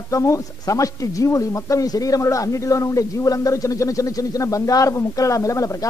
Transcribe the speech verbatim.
మొత్తము సమష్టి జీవులు, మొత్తం ఈ శరీరములలో అన్నిటిలోనూ ఉండే జీవులందరూ చిన్న చిన్న చిన్న చిన్న చిన్న బంగారపు ముక్కలలా మెలమెల ప్రకాశ